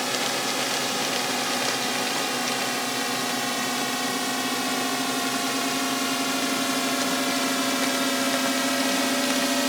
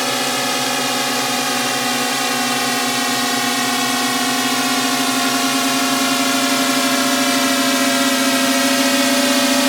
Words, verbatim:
(no speech)